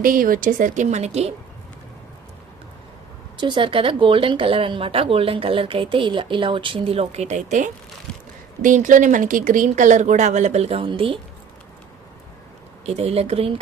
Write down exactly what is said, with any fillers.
ఇవి వచ్చేసరికి మనకి చూసారు కదా గోల్డెన్ కలర్ అనమాట. గోల్డెన్ కలర్కి అయితే ఇలా ఇలా వచ్చింది లాకెట్ అయితే. దీంట్లోనే మనకి గ్రీన్ కలర్ కూడా అవైలబుల్గా ఉంది. ఇదో ఇలా గ్రీన్